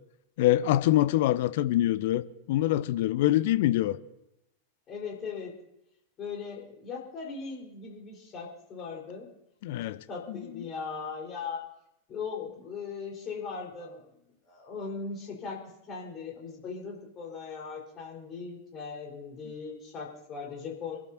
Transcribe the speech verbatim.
Eee, atı matı vardı, ata biniyordu. Onları hatırlıyorum. Öyle değil miydi o? Evet, evet. Böyle "Yakarı" gibi bir şarkısı vardı. Çok Evet. tatlıydı ya. Ya, o, eee, şey vardı, ımm, Şeker Kız Kendi. Biz bayılırdık ona ya. "Kendi kendi" şarkısı vardı. Japon